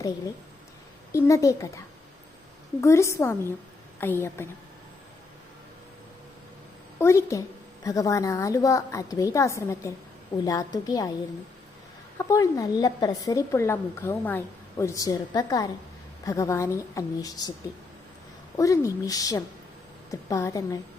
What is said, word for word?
യാത്രയിലെ ഇന്നത്തെ കഥ ഗുരുസ്വാമിയും അയ്യപ്പനും. ഒരിക്കൽ ഭഗവാൻ ആലുവ അദ്വൈതാശ്രമത്തിൽ ഉലാത്തുകയായിരുന്നു. അപ്പോൾ നല്ല പ്രസരിപ്പുള്ള മുഖവുമായി ഒരു ചെറുപ്പക്കാരൻ ഭഗവാനെ അന്വേഷിച്ചെത്തി. ഒരു നിമിഷം തൃപ്പാദങ്ങൾ